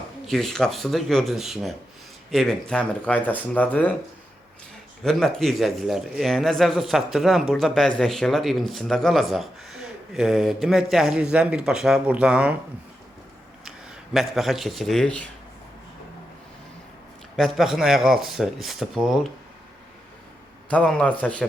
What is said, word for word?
Giriş kapısı da gördüğünüz gibi evin təmir qaydasındadır. Hörmətli izləyicilər, e, nəzərinizə çatdırıram, burada bəzi əşyalar evin içində qalacaq. E, demək, dəhlizdən birbaşa buradan mətbəxə keçirik. Mətbəxin ayaq altısı istipol. Tavanları çəkirəm